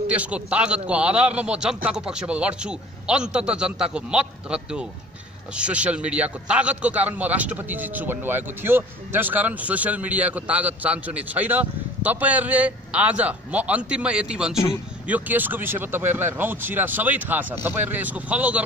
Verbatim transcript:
त्यसको तागतको आधारमा म जनताको पक्षमा लड्छु। अन्ततः जनताको मत र त्यो सोशल मिडियाको तागतको कारण म राष्ट्रपति जित्छु भन्नुभएको थियो। त्यसकारण सोशल मिडियाको तागत चान्चुने छैन। तपाईहरुले आज म अन्तिममा यति भन्छु, यो केसको विषयमा तपाईहरुलाई रौँ चिरा सबै थाहा छ। तपाईहरुले यसको फलो